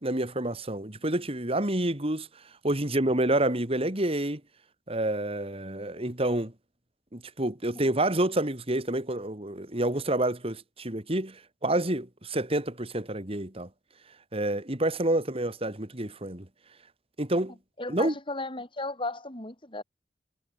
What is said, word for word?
na minha formação. Depois eu tive amigos. Hoje em dia, meu melhor amigo, ele é gay. É, então, tipo, eu tenho vários outros amigos gays também. quando- Em alguns trabalhos que eu tive aqui, quase setenta por cento era gay e tal. É, e Barcelona também é uma cidade muito gay-friendly. Então, Eu, não. particularmente, eu gosto muito da